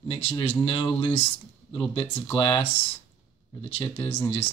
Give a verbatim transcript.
Make sure there's no loose little bits of glass where the chip is, and just